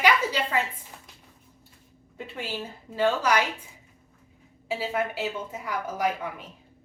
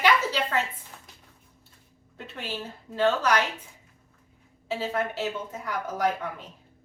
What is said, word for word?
got the difference between no light and if I'm able to have a light on me.